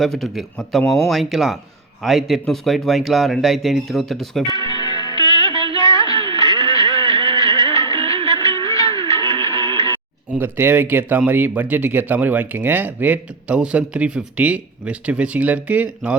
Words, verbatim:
Square feet இருக்குது. மொத்தமாகவும் வாங்கிக்கலாம், ஆயிரத்தி எட்நூறு ஸ்கொயர் ஃபீட் வாங்கிக்கலாம், ரெண்டாயிரத்தி ஐநூற்றி இருபத்தெட்டு ஸ்கொயர் ஃபீட். உங்கள் தேவைக்கு ஏற்ற மாதிரி பட்ஜெட்டுக்கு ஏற்ற மாதிரி வாங்கிக்கோங்க. Rate thousand three fifty west ஃபேஸிங்கில் இருக்குது. நார்த்